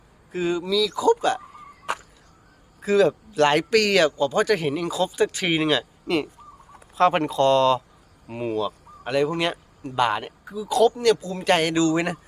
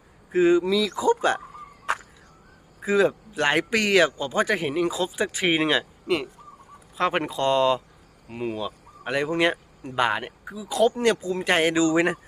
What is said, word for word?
คือมีครบอ่ะคือแบบหลายปีอ่ะกว่าพ่อจะเห็นเองครบสักทีนึงอ่ะนี่ผ้าพันคอหมวกอะไรพวกเนี้ยบาทเนี่ยคือครบเนี่ยภูมิใจดูไว้นะ